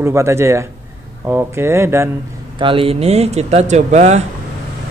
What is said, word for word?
puluh watt aja ya. Oke, dan kali ini kita coba